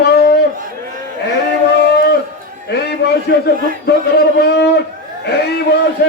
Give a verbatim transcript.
এই বয়সে যুদ্ধ করার পর এই বয়সে